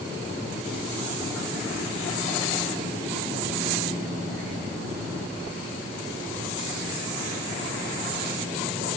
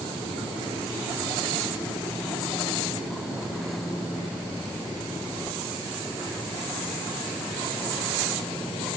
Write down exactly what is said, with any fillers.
(no speech)